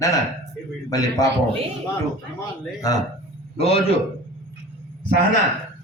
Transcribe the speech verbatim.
నానా మళ్ళీ పాపం రోజు సహనా